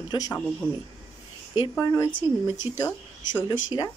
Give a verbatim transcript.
সমুদ্র সমভূমি। এরপর রয়েছে নিমজ্জিত শৈলশিরা